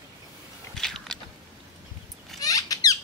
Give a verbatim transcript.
(no speech)